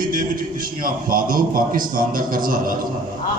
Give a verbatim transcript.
ਦੇ ਵਿੱਚ ਖੁਸ਼ੀਆਂ ਪਾ ਦਿਓ, ਪਾਕਿਸਤਾਨ ਦਾ ਕਰਜ਼ਾ ਲਾ ਦਿਓ।